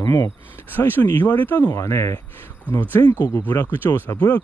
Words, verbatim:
もう最初に言われたのがね、この全国部落調査、部落